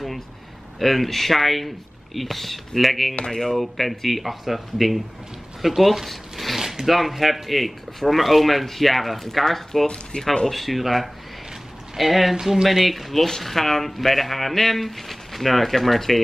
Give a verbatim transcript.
een Shine, iets legging, maillot, panty-achtig ding gekocht. Dan heb ik voor mijn oom en verjaardag een kaart gekocht. Die gaan we opsturen. En toen ben ik losgegaan bij de H en M. Nou, ik heb maar twee